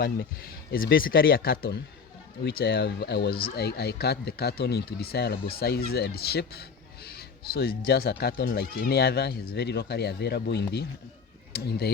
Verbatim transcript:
It's basically a carton which I have I was I, I cut the carton into desirable size and shape. So it's just a carton like any other. It's very locally available in the in the